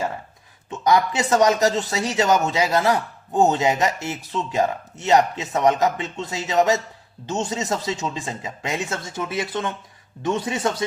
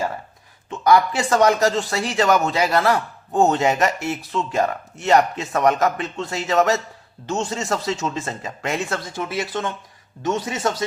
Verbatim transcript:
जा रहा है। तो आपके सवाल का जो सही जवाब हो जाएगा ना वो हो जाएगा एक सौ ग्यारह। ये आपके सवाल का बिल्कुल सही जवाब है। दूसरी सबसे छोटी संख्या, पहली सबसे छोटी एक सौ नौ, दूसरी सबसे